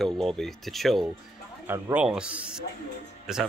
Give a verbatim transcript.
lobby to chill, and Ross is having